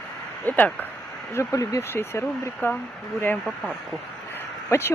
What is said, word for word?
Итак, уже полюбившаяся рубрика «Гуляем по парку». Почему?